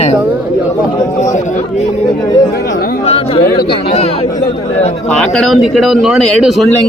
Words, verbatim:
ಆ ಕಡೆ ಒಂದು ಈ ಕಡೆ ಒಂದು ನೋಡಿ ಎರಡು ಸೊಂಡ್ಲೆ